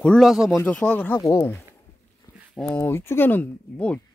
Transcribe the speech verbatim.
골라서 먼저 수확을 하고, 어, 이쪽에는 뭐